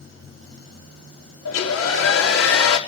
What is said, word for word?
(no speech)